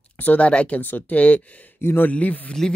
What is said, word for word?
so that I can saute, you know, leave leave